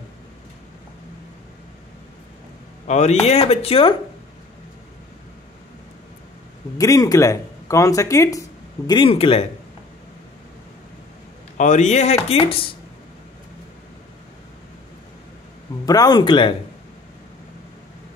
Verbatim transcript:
और ये है बच्चों ग्रीन कलर। कौन सा किड्स? Green colour. और ये है किड्स ब्राउन कलर।